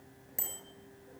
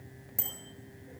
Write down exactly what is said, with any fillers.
(no speech)